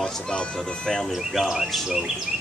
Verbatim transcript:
Talks about uh, the family of God. So